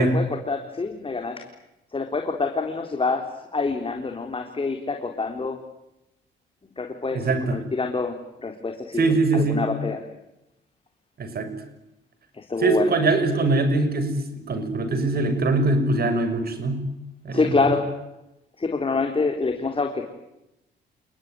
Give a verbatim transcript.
Se le puede cortar, sí, me ganaste. Se le puede cortar camino si vas adivinando, ¿no? Más que irte acotando, creo que puedes ir tirando respuestas y sí, sí, sí, alguna sí. va a pegar. Exacto. Esto sí, es, bueno. cuando ya, es cuando ya te dije que es, con los prótesis electrónicos, pues ya no hay muchos, ¿no? Sí, claro. Sí, porque normalmente elegimos algo que